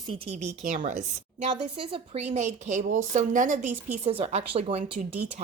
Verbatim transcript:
C C T V cameras. Now this is a pre-made cable, so none of these pieces are actually going to detach